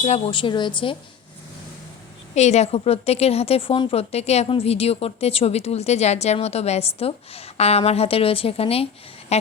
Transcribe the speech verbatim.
ওরা বসে রয়েছে। এই দেখো প্রত্যেকের হাতে ফোন, প্রত্যেকে এখন ভিডিও করতে, ছবি তুলতে যার যার মতো ব্যস্ত। আর আমার হাতে রয়েছে এখানে